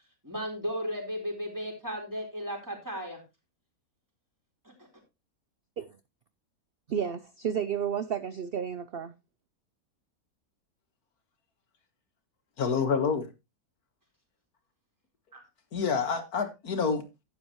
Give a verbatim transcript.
Mandore bebe bebe kande ilakataya. Yes. She's like, give her one second. She's getting in the car. Hello, hello. Yeah, I, I, you know,